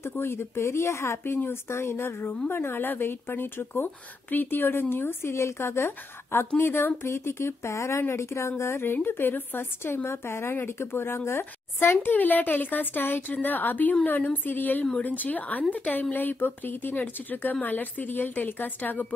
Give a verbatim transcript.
இது பெரிய happy news தான். ஏன்னா ரொம்ப நாளா வெயிட் பண்ணிட்டு இருக்கோம் பிரீத்தியோட நியூ சீரியலுக்காக. அக்னி தான் பிரீத்திக்கு பேரா நடிக்கிறாங்க. ரெண்டு பேரும் ஃபர்ஸ்ட் டைமா பேரா நடிக்க போறாங்க. சன் டிவில டெலிகாஸ்ட் ஆயிட்டு இருந்த அபியும் நானும் சீரியல் முடிஞ்சு அந்த டைம்ல இப்போ பிரீத்தி நடிச்சிட்டு இருக்க மலர் சீரியல் டெலிகாஸ்ட் ஆக